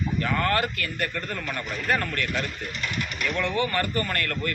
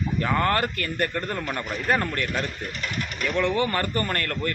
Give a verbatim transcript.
யாருக்கு எந்த கெடுதலும் பண்ணக்கூடாது. இதுதான் நம்முடைய கருத்து. எவ்வளவோ மருத்துவமனையில் போய்